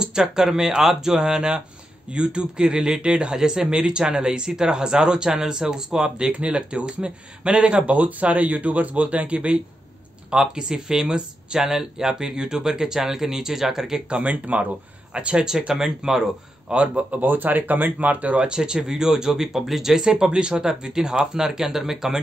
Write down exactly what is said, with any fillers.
उस चक्कर में आप जो है ना यूट्यूब के रिलेटेड, जैसे मेरी चैनल है इसी तरह हजारों चैनल्स है, उसको आप देखने लगते हो। उसमें मैंने देखा बहुत सारे यूट्यूबर्स बोलते हैं कि भाई आप किसी फेमस चैनल या फिर यूट्यूबर के चैनल के नीचे जाकर के कमेंट मारो, अच्छे अच्छे कमेंट मारो और बहुत सारे कमेंट मारते रहो, अच्छे अच्छे वीडियो जो भी पब्लिश, जैसे पब्लिश होता है with in half an hour के अंदर में कमेंट